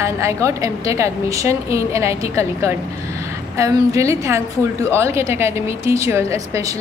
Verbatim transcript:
and I got M Tech admission in N I T Calicut. I'm really thankful to all GET Academy teachers, especially